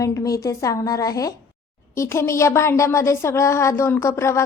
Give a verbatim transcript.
मी इथे सांगणार आहे। इथे मी या भांड्यामध्ये सगळं हा दोन कप रवा